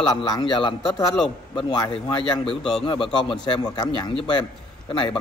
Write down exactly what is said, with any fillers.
lành lặn và lành tết hết luôn. Bên ngoài thì hoa văn biểu tượng bà con mình xem và cảm nhận giúp em. Cái này bằng